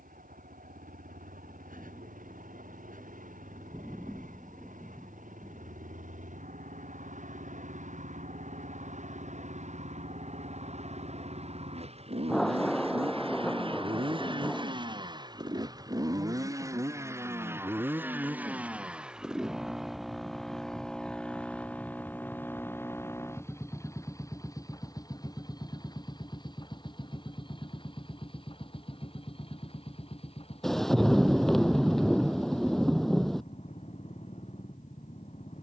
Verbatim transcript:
(no speech)